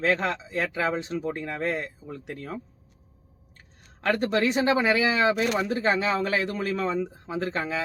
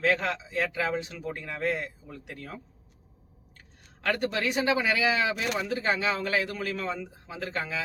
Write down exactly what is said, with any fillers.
வேகா ஏர் ட்ராவல்ஸ்னு போட்டிங்கனாவே உங்களுக்கு தெரியும். அடுத்து இப்போ ரீசெண்டாக இப்போ நிறையா பேர் வந்திருக்காங்க. அவங்களாம் எது மூலிமா வந்து வந்திருக்காங்க